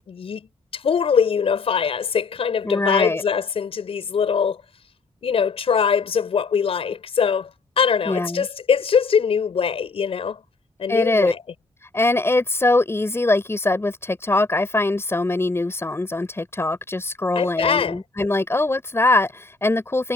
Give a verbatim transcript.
ye totally unify us, it kind of Right. divides us into these little, you know, tribes of what we like, so, I don't know, it's Yeah. just it's just a new way, you know? A It new is, way. and it's so easy, like you said, with TikTok, I find so many new songs on TikTok just I scrolling, bet. and I'm like, "Oh, what's that?" And the cool thing